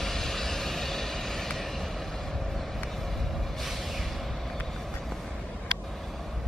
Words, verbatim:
(no speech)